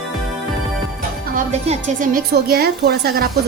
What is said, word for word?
अब आप देखें अच्छे से मिक्स हो गया है। थोड़ा सा अगर आपको